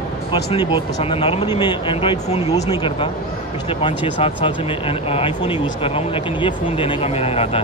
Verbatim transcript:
Personally बहुत पसंद है। नॉर्मली मैं एंड्रॉयड फ़ोन यूज़ नहीं करता, पिछले पाँच छः सात साल से मैं आईफोन ही यूज़ कर रहा हूँ, लेकिन ये फ़ोन देने का मेरा इरादा है।